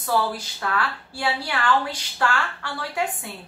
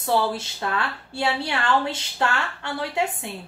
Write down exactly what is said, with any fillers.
sol está e a minha alma está anoitecendo.